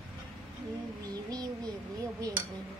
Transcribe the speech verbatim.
Wee wee wee wee wee wee.